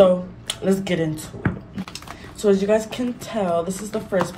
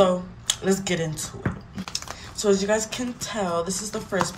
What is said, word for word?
So let's get into it. So as you guys can tell, this is the first